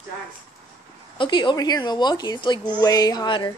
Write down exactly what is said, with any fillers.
Okay, over here in Milwaukee, it's like way hotter.